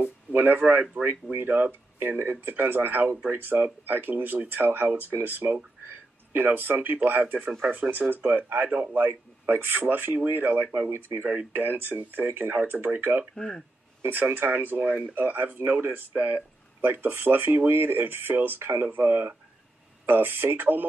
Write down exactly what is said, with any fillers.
Whenever I break weed up, and it depends on how it breaks up, I can usually tell how it's going to smoke. You know, some people have different preferences, but I don't like, like fluffy weed. I like my weed to be very dense and thick and hard to break up. Mm. And sometimes when uh, I've noticed that, like the fluffy weed, it feels kind of uh, uh, fake almost.